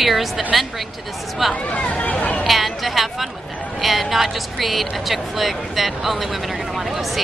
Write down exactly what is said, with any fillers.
fears that men bring to this as well, and to have fun with it, and not just create a chick flick that only women are going to want to go see.